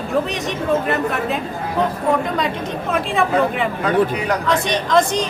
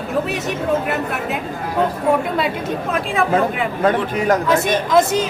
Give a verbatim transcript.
ਜੋ ਵੀ ਅਸੀਂ ਪ੍ਰੋਗਰਾਮ ਕਰਦੇ ਹਾਂ ਉਹ ਆਟੋਮੈਟਿਕਲੀ ਪਾਰਟੀ ਦਾ ਪ੍ਰੋਗਰਾਮ ਹੈ। ਅਸੀਂ ਅਸੀਂ